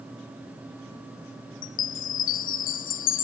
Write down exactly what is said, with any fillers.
(no speech)